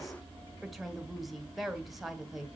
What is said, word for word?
returned the Woozy very decidedly.